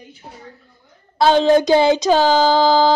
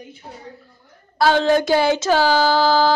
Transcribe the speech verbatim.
Alligator